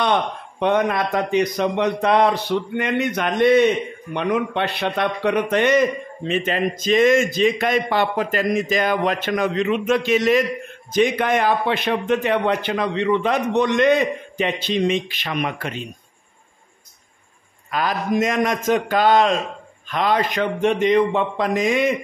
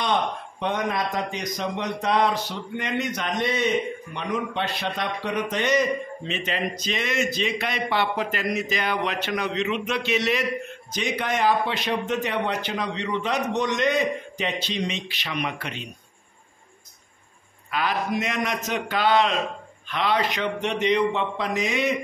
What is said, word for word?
पण आता ते समजदार सुज्ञानी झाले म्हणून पश्चाताप करत आहे. मी त्यांचे जे काही पाप त्यांनी त्या वचनाविरुद्ध केलेत, जे काय अपशब्द त्या वचनाविरोधात बोलले, त्याची मी क्षमा करीन. अज्ञानाचं काळ हा शब्द देव बाप्पाने